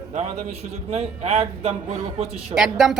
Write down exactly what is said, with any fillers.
দামাদামি সুযোগ নাই, একদম পড়বো পঁচিশশো। একদম